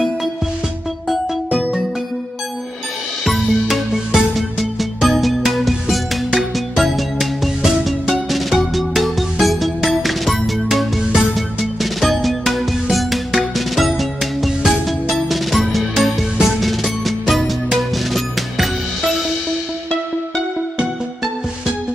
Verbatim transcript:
(no speech)